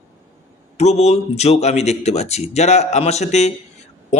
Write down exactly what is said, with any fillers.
প্রবল যোগ আমি দেখতে পাচ্ছি। যারা আমার সাথে